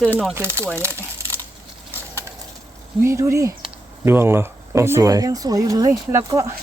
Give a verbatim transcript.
เจอหน่อสวยๆนี่นี่ดูดิดวงเหรอโอ้สวยยังสวยอยู่เลยแล้วก็